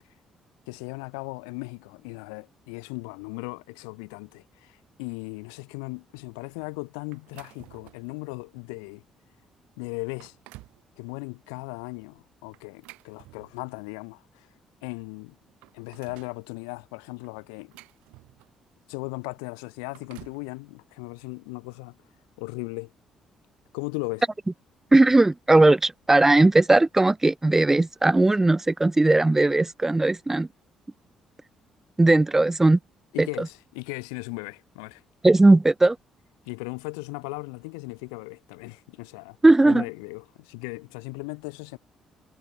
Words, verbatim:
que se llevan a cabo en México y, la- y es un buah, número exorbitante. Y no sé, es que me, se me parece algo tan trágico el número de, de bebés que mueren cada año o que, que los, que los matan, digamos, en, en vez de darle la oportunidad, por ejemplo, a que se vuelvan parte de la sociedad y contribuyan, que me parece un- una cosa horrible. ¿Cómo tú lo ves? A ver, para empezar, como que bebés aún no se consideran bebés cuando están dentro, son ¿Y qué fetos. es? ¿Y qué es si no es un bebé? A ver. ¿Es un feto? Y pero un feto es una palabra en latín que significa bebé también. O sea, viene de griego. Así que, o sea, simplemente eso se